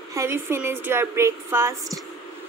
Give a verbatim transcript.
Have you finished your breakfast?